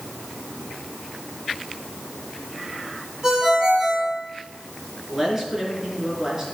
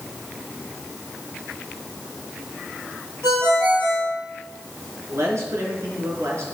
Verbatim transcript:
Let us put everything into a glass